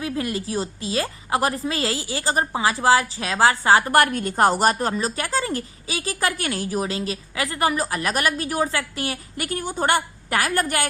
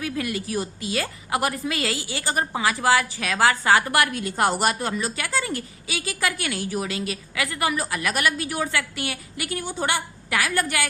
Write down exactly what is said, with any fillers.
भी भिन्न लिखी होती है, अगर इसमें यही एक अगर पांच बार छह बार सात बार भी लिखा होगा तो हम लोग क्या करेंगे, एक एक करके नहीं जोड़ेंगे। ऐसे तो हम लोग अलग अलग भी जोड़ सकते हैं, लेकिन वो थोड़ा टाइम लग जाएगा।